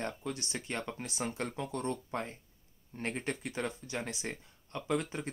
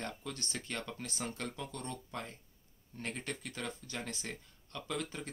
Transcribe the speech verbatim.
आपको, जिससे कि आप अपने संकल्पों को रोक पाए नेगेटिव की तरफ जाने से, अपवित्र की